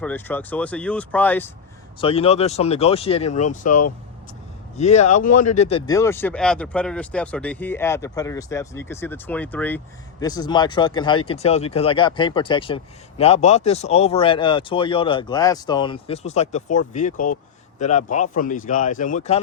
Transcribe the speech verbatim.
for this truck. So it's a used price. So, you know, there's some negotiating room. So yeah, I wonder, did the dealership add the Predator steps, or did he add the Predator steps? And you can see the twenty-three. This is my truck, and how you can tell is because I got paint protection. Now, I bought this over at uh, Toyota Gladstone. This was like the fourth vehicle that I bought from these guys. And what kind of